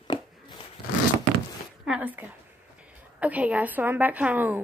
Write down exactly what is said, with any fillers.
Alright, let's go. Okay, guys, so I'm back home.